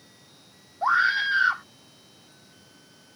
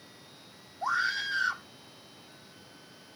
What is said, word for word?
(no speech)